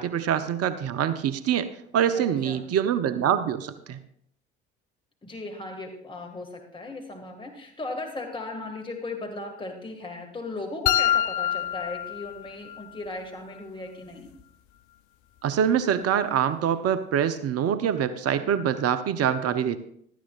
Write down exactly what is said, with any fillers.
बातें प्रशासन का ध्यान खींचती हैं और इससे अच्छा। नीतियों में बदलाव भी हो सकते हैं। जी, हाँ, ये अ, हो सकता है, ये संभव है। तो अगर सरकार मान लीजिए कोई बदलाव करती है, तो लोगों को कैसा पता चलता है कि उनमें उनकी राय शामिल हुई है कि नहीं? असल में सरकार आमतौर पर प्रेस नोट या वेबसाइट पर बदलाव की जानकारी देती है।